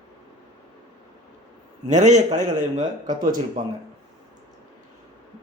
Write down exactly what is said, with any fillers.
நிறைய கலைகளை இவங்க கற்று வச்சுருப்பாங்க.